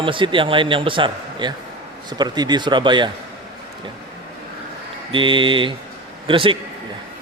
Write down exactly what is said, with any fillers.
masjid yang lain yang besar, ya, seperti di Surabaya, ya, di Gresik.